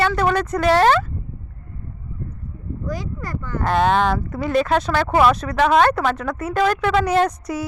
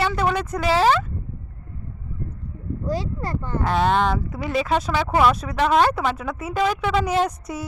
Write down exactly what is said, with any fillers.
আনতে বলেছিলে? Wait paper. হ্যাঁ, তুমি লেখার সময় খুব অসুবিধা হয়, তোমার জন্য তিনটে ওয়েট পেপার নিয়ে এসেছি।